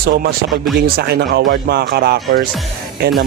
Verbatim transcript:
so much sa pagbigay niyo sa akin ng award mga ka-rockers. And